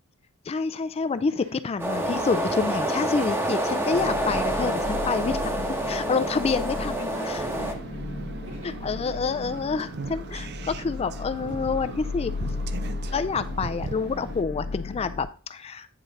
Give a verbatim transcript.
ใช่ ๆ ๆ วันที่ สิบ ที่ผ่านมาที่ศูนย์ประชุมแห่งชาติสิริกิติ์ ฉันก็อยากไปนะเธอ แต่ฉันไปไม่ทัน ลงทะเบียนไม่ทัน เออ ๆ ๆ ฉัน ก็คือแบบ เออ วันที่ สิบ Damn it. ก็อยากไปอะ รู้ โอ้โฮ ถึงขนาดแบบ